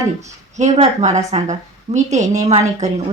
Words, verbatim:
हे व्रत मला सांगा, मी ते नेमाने करीन.